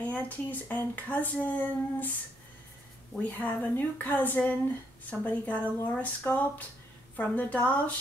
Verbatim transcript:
Aunties and cousins. We have a new cousin. Somebody got a Laura sculpt from the doll